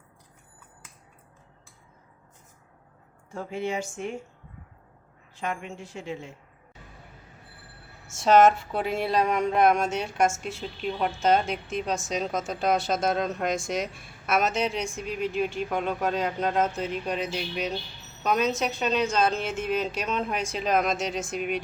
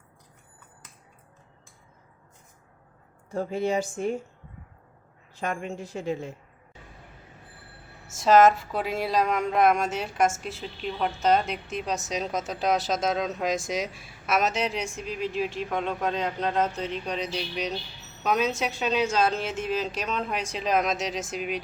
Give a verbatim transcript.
তো ফিরে আসছি সার্ভিং ডিশে ঢেলে। সার্ভ করে নিলাম আমরা আমাদের কাসকি শুটকি ভর্তা। দেখতেই পাচ্ছেন কতটা অসাধারণ হয়েছে। আমাদের রেসিপি ভিডিওটি ফলো করে আপনারাও তৈরি করে দেখবেন। কমেন্ট সেকশনে জানিয়ে দিবেন কেমন হয়েছিল আমাদের রেসিপি ভিডিও।